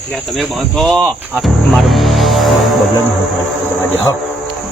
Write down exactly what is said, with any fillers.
તમે બાંધો આ મારું બદલન